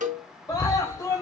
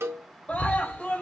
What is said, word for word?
Vai, Arthur!